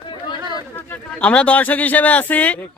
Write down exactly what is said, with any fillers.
আমরা দর্শক হিসেবে আছি।